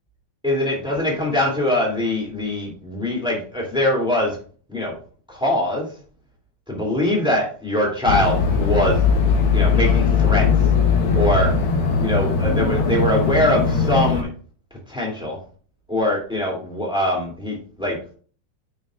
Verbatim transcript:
isn't it, doesn't it come down to uh, the, the re, like, if there was, you know, cause to believe that your child was, you know, making threats, or, you know, they were, they were aware of some potential, or, you know, um, he, like,